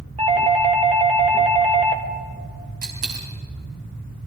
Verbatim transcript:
(no speech)